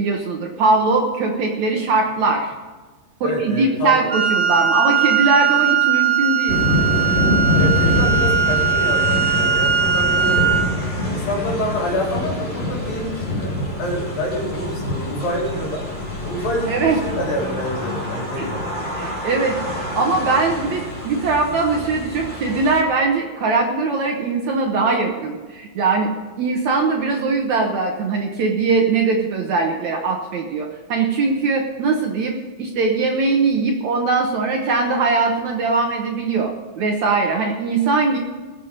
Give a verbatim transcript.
Biliyorsunuzdur, Pavlov köpekleri şartlar. Evet, Bilimsel evet, koşullanma. Ama kedilerde o hiç mümkün değil. İnsanlarla alakalı yani bence uzaylılarla evet. Evet. Ama ben bir, bir taraftan da şöyle düşünüyorum, kediler bence karakter olarak insana daha yakın. Yani insan da biraz o yüzden zaten hani kediye negatif özellikleri atfediyor. Hani çünkü nasıl diyeyim, işte yemeğini yiyip ondan sonra kendi hayatına devam edebiliyor vesaire. Hani insan gibi